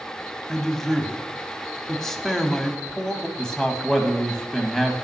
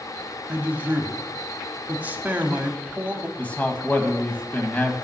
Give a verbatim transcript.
I deserve it. But spare my poor. This hot weather we've been having.